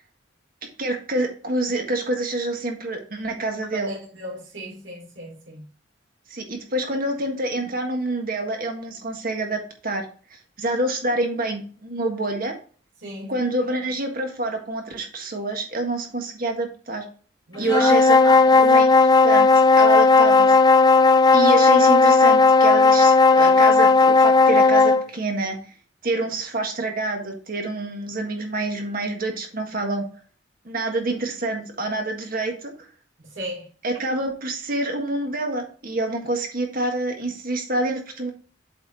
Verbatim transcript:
Quer que, que os- que as coisas sejam sempre na casa Na dele. cabeça dele, sim, sim, sim, sim. Sim, e depois quando ele tenta entrar no mundo dela, ele não se consegue adaptar. Apesar de eles se darem bem numa bolha, Sim. quando abrangia para fora com outras pessoas, ele não se conseguia adaptar. Mas E eu achei essa parte também importante. Ela adaptava-se. E achei isso interessante, que ela diz a casa, o facto de ter a casa pequena, ter um sofá estragado, ter uns amigos mais, mais doidos que não falam nada de interessante ou nada de jeito, sim. acaba por ser o mundo dela. E ele não conseguia estar a inserir-se lá dentro, porque